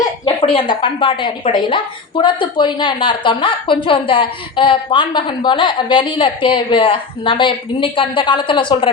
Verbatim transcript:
எப்படி அந்த பண்பாட்டு அடிப்படையில் புறத்து போயினா என்ன அர்த்தம்னா கொஞ்சம் அந்த ஆண்மகன் போல் வெளியில் பே நம்ம இன்னைக்கு அந்த காலத்தில் சொல்கிற